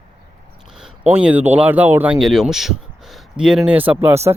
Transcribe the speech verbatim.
on yedi dolar da oradan geliyormuş. Diğerini hesaplarsak